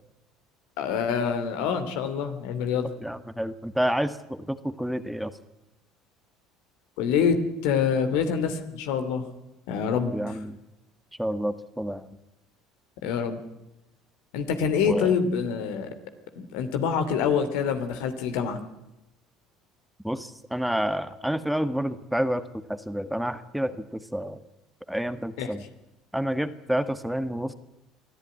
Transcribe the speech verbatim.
اه آه، ان شاء الله علم طب رياضه. يا عم حلو، انت عايز تدخل كلية ايه اصلا؟ كليه آه، كليه هندسه ان شاء الله يا طب يا رب. عم ان شاء الله تدخلها يعني. يا رب. انت كان ايه طيب آه، انطباعك الاول كده لما دخلت الجامعه؟ وبص، انا انا في الاول برضه كنت عايز ادخل حاسبات. انا هحكي لك القصة في ايام تالتة ثانوي. احكي. انا جبت تلاتة وسبعين ونص